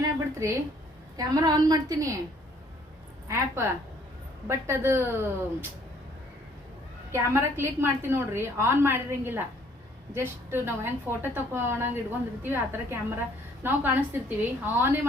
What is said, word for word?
ಏನಾಗ್ಬಿಡ್ತ್ರಿ camera on ಮಾಡ್ತೀನಿ app, but ಅದು camera click ಮಾಡ್ತೀನಿ ನೋಡ್ರಿ, ಆನ್ ಮಾಡಿರಂಗಿಲ್ಲ. ಜಸ್ಟ್ ನಾವು ಹೆಂಗೆ ಫೋಟೋ ತಗೊಂಡಂಗೆ ಇಟ್ಕೊಂಡಿರ್ತೀವಿ ಆ ಥರ ಕ್ಯಾಮರಾ ನಾವು ಕಾಣಿಸ್ತಿರ್ತೀವಿ, ಆನೇ